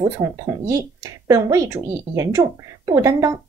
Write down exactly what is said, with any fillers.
服从统一，本位主义严重，不担当